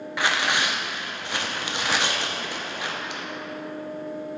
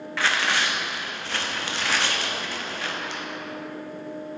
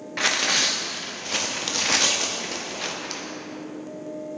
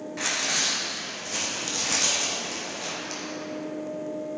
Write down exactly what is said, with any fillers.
(no speech)